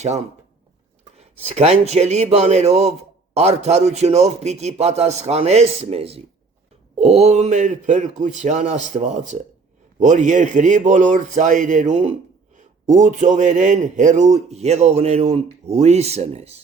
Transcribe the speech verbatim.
Չամփ սքանչելի բաներով արդարությունով պիտի պատասխանես մեզի, ով մեր փրկության Աստվածը, որ երկրի բոլոր ծայրերուն ու ծովերեն հերու եղողներուն հույսն ես։